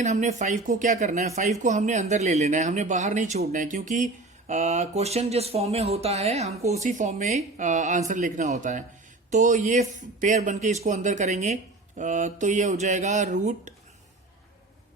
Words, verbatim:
हमने फाइव को क्या करना है, फाइव को हमने अंदर ले लेना है, हमने बाहर नहीं छोड़ना है, क्योंकि क्वेश्चन जिस फॉर्म में होता है हमको उसी फॉर्म में आंसर लिखना होता है। तो ये पेयर बनके इसको अंदर करेंगे, आ, तो ये हो जाएगा रूट